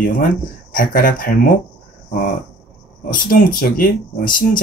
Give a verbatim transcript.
이용한 발가락, 발목, 어, 수동 쪽이 어, 심장